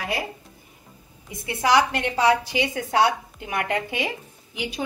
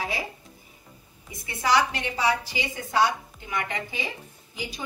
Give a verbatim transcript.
है। इसके साथ मेरे पास छह से सात टमाटर थे। ये